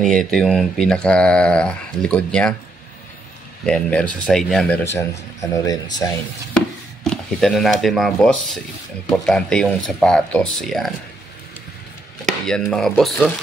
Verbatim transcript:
Ito yung pinaka likod niya. Then meron sa side niya, meron sa ano rin sign. Kita na natin mga boss, importante yung sapatos. Yan. Yan mga boss, oh.